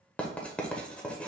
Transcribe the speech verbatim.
(no speech)